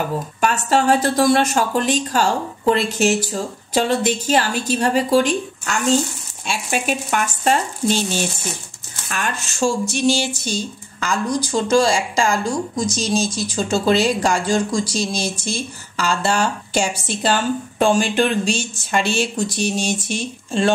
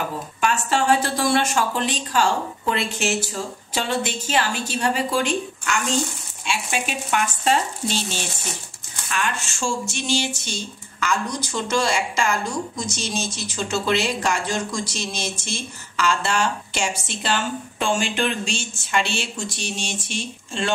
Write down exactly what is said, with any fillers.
Pasta হয়তো তোমরা সকলেই খাও, করে খেয়েছো। চলো দেখি আমি কিভাবে করি। আমি এক প্যাকেট পাস্তা নিয়ে নিয়েছি আর সবজি নিয়েছি। আলু, ছোট একটা আলু কুচিয়ে নিয়েছি ছোট করে, গাজর কুচিয়ে নিয়েছি, আদা, ক্যাপসিকাম, টমেটোর বীজ ছাড়িয়ে কুচিয়ে নিয়েছি,